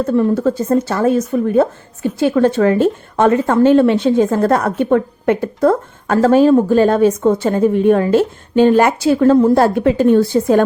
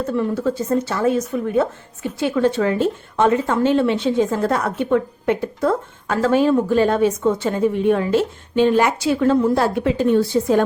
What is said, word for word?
మేము ముందుకు వచ్చేసాను. చాలా యూస్ఫుల్ వీడియో, స్కిప్ చేయకుండా చూడండి. ఆల్రెడీ థంబ్నెయిల్లో మెన్షన్ చేశాను కదా, అగ్గి పెట్టెతో అందమైన ముగ్గులు ఎలా వేసుకోవచ్చు అనేది వీడియో అండి. నేను ల్యాక్ చేయకుండా ముందు అగ్గి పెట్టెని యూజ్ చేసి ఎలా